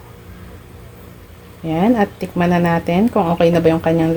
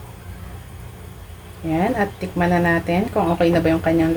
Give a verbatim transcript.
Yan, at tikman na natin kung okay na ba yung kanyang